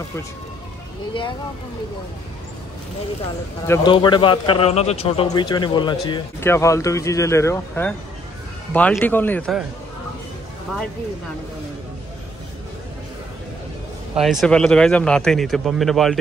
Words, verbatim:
कुछ ले जाएगा ले जाएगा। मेरी हालत जब दो बड़े बात कर रहे हो ना तो छोटों के बीच में नहीं बोलना चाहिए। क्या फालतू की चीजें ले रहे हो हैं? बाल्टी कौन नहीं देता है? बाल्टी हाँ, इससे पहले तो गाइस हम नहाते ही नहीं थे, मम्मी ने बाल्टी